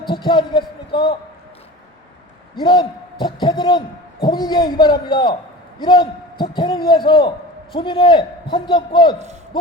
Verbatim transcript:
특혜 아니겠습니까? 이런 특혜들은 공익에 위반합니다. 이런 특혜를 위해서 주민의 판정권